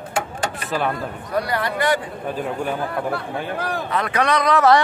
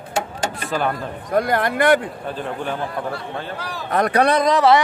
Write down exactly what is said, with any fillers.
الصلاة على النبي. صلي على النبي. ادي العجولة اهي مع حضراتكم اهي على القناة الرابعة.